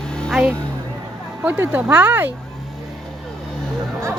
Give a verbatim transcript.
I ওই তো ভাই